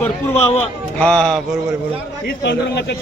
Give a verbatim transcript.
भरपूर व्हावं. हा हा बरोबर आहे बरोबर. हीच पांडुरंगाचं